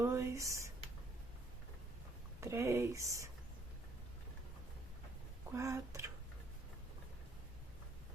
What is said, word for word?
dois, três, quatro,